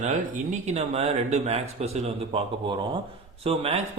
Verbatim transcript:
இன்னைக்கு நம்ம ரெண்டு மேக்ஸ் பசில் வந்து பார்க்க போகிறோம். So maths